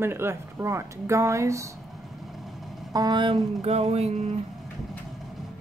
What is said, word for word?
Minute left. Right, guys, I'm going